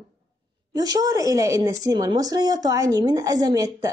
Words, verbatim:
يشار إلى أن السينما المصرية تعاني من أزمات